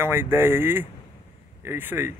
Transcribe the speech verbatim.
Uma ideia aí, é isso aí.